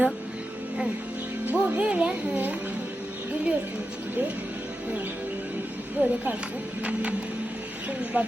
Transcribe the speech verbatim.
Bu böyle he, biliyorsunuz gibi he, böyle kalktı. Şimdi bak